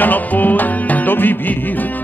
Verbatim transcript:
no puedo vivir